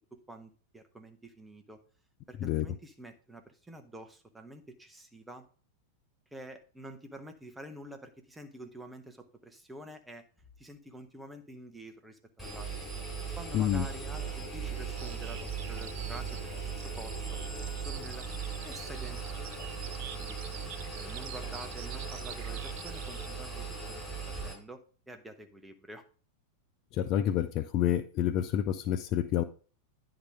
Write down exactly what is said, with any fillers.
su quanti argomenti hai finito, perché Vero. altrimenti si mette una pressione addosso talmente eccessiva che non ti permette di fare nulla perché ti senti continuamente sotto pressione e ti senti continuamente indietro rispetto all'altro. Quando Mh. magari altre dieci persone della tua della tua classe, del tuo stesso corso, sono nella stessa identica situazione. Quindi, ehm, non guardate non parlate con le persone, concentratevi su quello che state facendo e abbiate equilibrio. Certo, anche perché come delle persone possono essere più